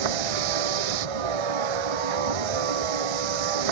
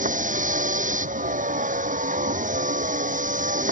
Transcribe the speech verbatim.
(no speech)